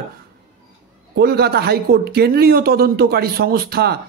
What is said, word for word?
Kolkata high court কেন্দ্রীয় তদন্তকারী সংস্থা